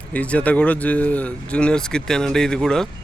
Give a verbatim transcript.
ఈ జత కూడా జూ జూనియర్స్కి ఇత్తేనండి. ఇది కూడా